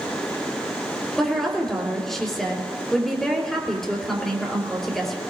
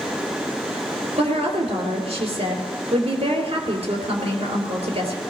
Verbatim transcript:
But her other daughter, she said, would be very happy to accompany her uncle to Guest